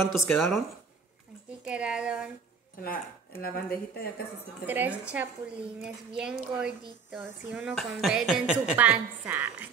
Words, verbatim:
¿Cuántos quedaron? Aquí quedaron en la, en la bandejita ya casi se tres chapulines bien gorditos y uno con verde en su panza.